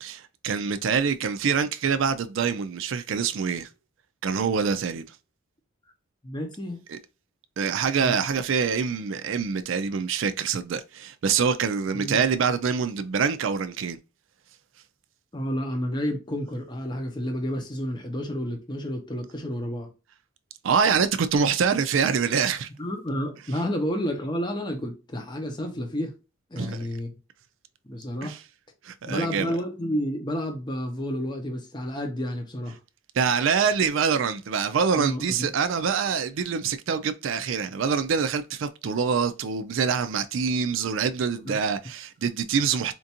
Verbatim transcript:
كان متهيألي كان في رانك كده بعد الدايموند، مش فاكر كان اسمه ايه، كان هو ده تقريبا. ماشي. حاجة حاجة فيها ام ام تقريبا، مش فاكر صدق، بس هو كان متهيألي بعد الدايموند برانك او رانكين. اه لا انا جايب كونكر اعلى حاجه في اللعبه، جايبها السيزون ال الحداشر وال اتناشر وال تلتاشر ورا بعض. اه يعني انت كنت محترف يعني من الاخر. آه، لا انا بقول لك اه لا لا انا كنت حاجه سافله فيها يعني بصراحه. آه، بلعب بقى جامد. دلوقتي، بلعب فولو دلوقتي بس على قد يعني بصراحه. تعالى لي فالورانت بقى، فالورانت دي س... اه انا بقى دي اللي مسكتها وجبت اخرها. فالورانت دي انا دخلت فيها بطولات وبنلعب مع تيمز ولعبنا ضد ضد تيمز محت...